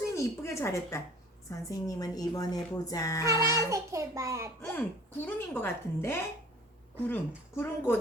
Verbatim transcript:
수인이 이쁘게 잘했다. 선생님은 이번에 보자. 파란색 해봐야지. 응, 구름인 것 같은데? 구름, 구름 고